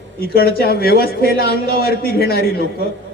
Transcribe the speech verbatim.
इकडच्या व्यवस्थेला अंगावरती घेणारी लोक